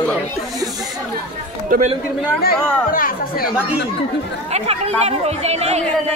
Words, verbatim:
তো বেলুন কিনবি না?